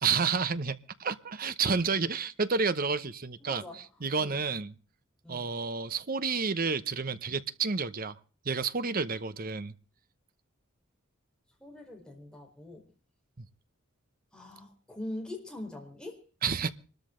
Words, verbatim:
아니야. 전자기 배터리가 들어갈 수 있으니까 맞아. 이거는 응. 어 소리를 들으면 되게 특징적이야. 얘가 소리를 내거든. 소리를 낸다고. 아, 공기청정기?